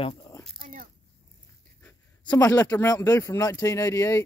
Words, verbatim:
I know. Somebody left a Mountain Dew from nineteen eighty-eight.